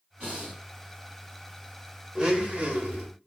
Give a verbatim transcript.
Mm-hmm.